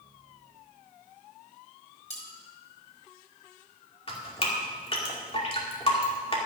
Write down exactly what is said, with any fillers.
(no speech)